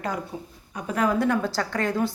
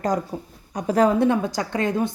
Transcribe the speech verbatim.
கரெக்டாக இருக்கும். அப்போ தான் வந்து நம்ம சர்க்கரை எதுவும்